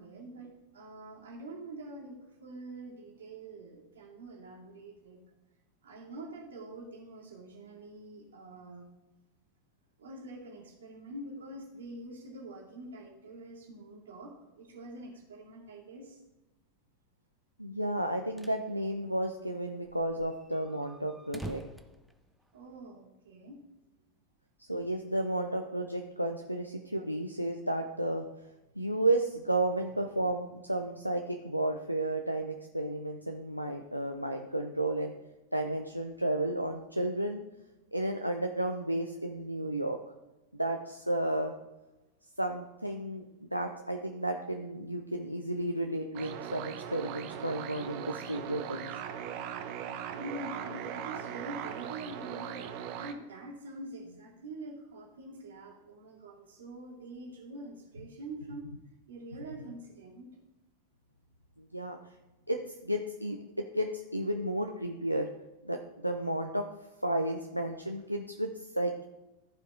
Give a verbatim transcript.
But uh, I don't know the like, full detail. Can you elaborate? Like, I know that the whole thing was originally uh, was like an experiment because they used the working title as Moon Talk, which was an experiment, I guess. Yeah, I think that name was given because of the Montauk project. Oh, okay. So, yes, the Montauk Project conspiracy theory says that the U S government performed some psychic warfare, time experiments, and mind, uh, mind control and dimension travel on children in an underground base in New York. That's uh, something that's I think that can you can easily relate to some experiments going on in the Stranger Things. Yeah, absolutely. And that sounds exactly like Hawkins' lab. Oh my god. So they drew inspiration from a real life incident. Yeah, it's gets e- it gets even more creepier. The the Montauk files mention kids with psych